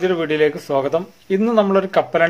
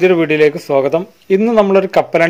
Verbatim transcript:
ഇതൊരു വീഡിയോയിലേക്ക് സ്വാഗതം. ഇന്ന് നമ്മളൊരു കപ്പലണ്ടി